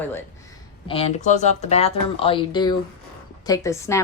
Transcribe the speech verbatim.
toilet. And to close off the bathroom, all you do, take this snap